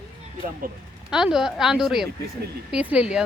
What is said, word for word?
anthurium peace lily